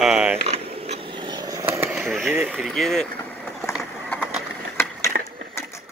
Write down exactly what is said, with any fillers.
Alright. Can you get it? Can you get it?